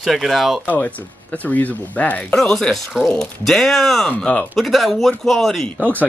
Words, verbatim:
Check it out. Oh, it's a that's a reusable bag. Oh no, it looks like a scroll. Damn! Oh. Look at that wood quality. That looks like